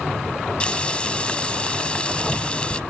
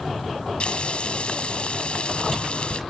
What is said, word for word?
(no speech)